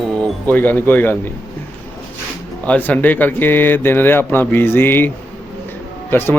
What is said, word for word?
ਉਹ ਕੋਈ ਗੱਲ ਨਹੀਂ ਕੋਈ ਗੱਲ ਨਹੀਂ। ਅੱਜ ਸੰਡੇ ਕਰਕੇ ਦਿਨ ਰਿਹਾ ਆਪਣਾ ਬਿਜ਼ੀ, ਕਸਟਮਰ